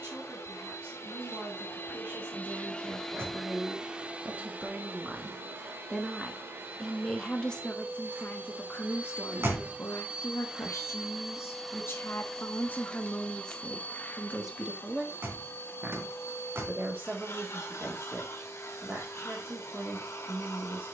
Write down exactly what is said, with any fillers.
Children, perhaps, knew more of the capricious and delusional flirting that keep burning one than I. They may have discovered some signs of a coming storm, or fewer questions which had fallen so harmoniously from those beautiful lips. But there were several reasons against it, so that Hampton pointed among these